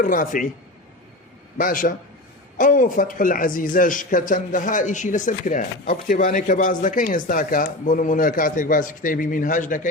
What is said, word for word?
الرافعي باشا أو فتح العزيزش كتندها إشي لسر كرا أو كتباني كباز دكين استاكا بونمونا كاتك باس كتابي منهاج دكين